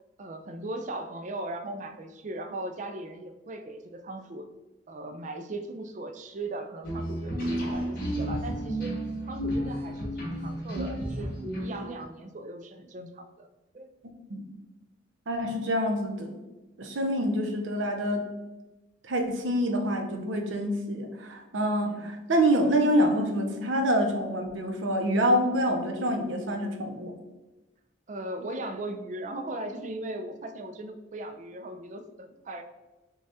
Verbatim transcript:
呃很多小朋友，然后买回去，然后家里人也会给这个仓鼠呃买一些住所吃的，可能仓鼠会自己跑出去了，但其实仓鼠真的还是挺长寿的，就是一养两年左右是很正常的。哎，是这样子的，生命就是得来的太轻易的话，你就不会珍惜。嗯，那你有那你有养过什么其他的宠物吗？比如说鱼啊、乌龟啊，我觉得这种也算是宠物。呃，我养过鱼，然后后来就是因为我发现我真的不会养鱼，然后鱼都死得很快，